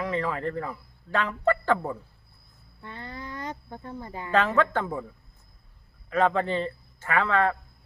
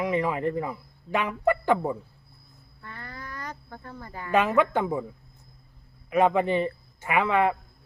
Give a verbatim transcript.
ดังหน่อยๆได้พี่น้องดังวัดตำบลปัดบ่ธรรมดาดังวัดตำบลเราปนี้ถามว่า